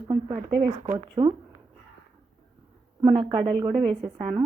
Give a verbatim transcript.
Spoon పడితే వేసుకోవచ్చు. మునక్కాడలు కూడా వేసేసాను.